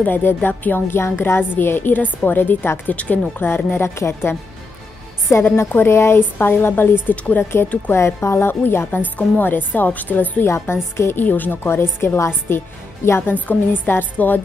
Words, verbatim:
uvede da Pjongjang razvije i rasporedi taktičke nuklearne rakete. Severna Koreja je ispalila balističku raketu koja je pala u Japansko more, saopštile su japanske i južnokorejske vlasti. Japansko ministarstvo